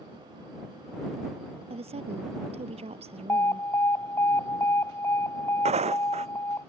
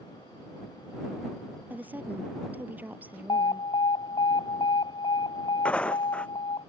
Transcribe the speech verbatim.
Of a sudden, Toby drops his rod.